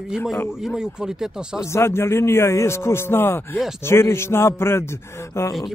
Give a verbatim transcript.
Imaju, imaju kvalitetan sastav. Zadnja linija je iskusna, Čirić napred.